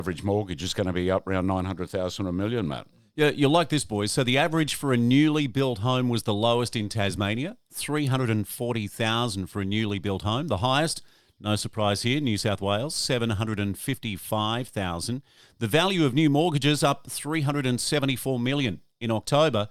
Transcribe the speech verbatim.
average mortgage is going to be up around nine hundred thousand dollars a million, Matt. Yeah, you'll like this, boys. So the average for a newly built home was the lowest in Tasmania, three hundred forty thousand dollars for a newly built home. The highest, no surprise here, New South Wales, seven hundred fifty-five thousand dollars. The value of new mortgages up three hundred seventy-four million dollars. In October,